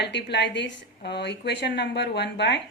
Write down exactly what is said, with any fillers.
multiply this uh, equation number one by